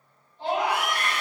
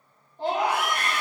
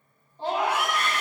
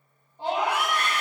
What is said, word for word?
(no speech)